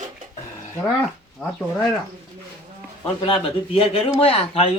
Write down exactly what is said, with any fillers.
કરણ આ તોરાયરા પણ પેલા બધું તૈયાર કર્યું મોય આ થાળી